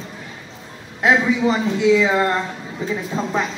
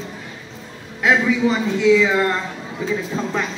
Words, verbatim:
Everyone here, we're going to come back